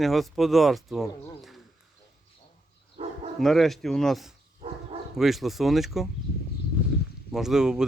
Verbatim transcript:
Господарство. Нарешті у нас вийшло сонечко. Можливо, буде